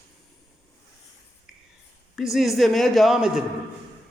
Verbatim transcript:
Bizi izlemeye devam edin.